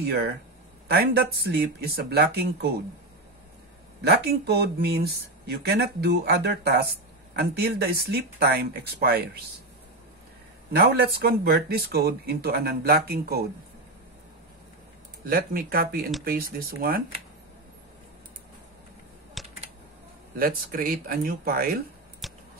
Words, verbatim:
Here, time.sleep is a blocking code. Blocking code means you cannot do other tasks until the sleep time expires. Now let's convert this code into an unblocking code. Let me copy and paste this one. Let's create a new file.